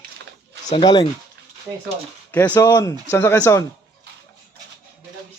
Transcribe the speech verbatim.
Saan galing? Quezon. Quezon. Saan sa Quezon?